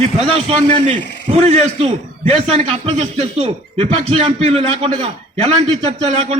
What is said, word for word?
ఈ ప్రజాస్వామ్యాన్ని పూరి చేస్తూ దేశానికి అప్రతిష్ఠ చేస్తూ విపక్ష ఎంపీలు లేకుండా ఎలాంటి చర్చ లేకుండా